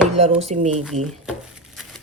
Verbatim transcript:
Naglaro si Maggie.